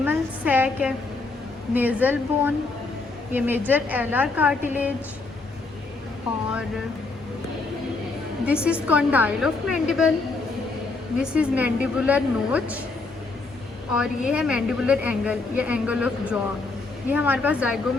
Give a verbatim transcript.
Sac है, nasal bone, ये major एलार cartilage, और this is condyle of mandible, this is mandibular नोच, और ये है मैंडिबुलर एंगल या एंगल ऑफ जॉ। ये हमारे पास जाइगोम